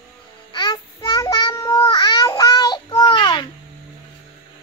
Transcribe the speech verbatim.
Assalamualaikum.